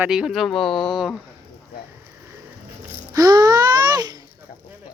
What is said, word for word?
สวัสดีคุณชมโบ